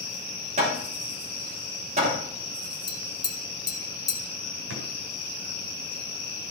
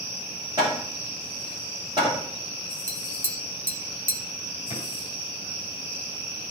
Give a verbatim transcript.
(no speech)